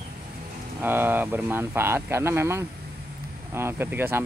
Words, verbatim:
uh, bermanfaat karena memang uh, ketika sampai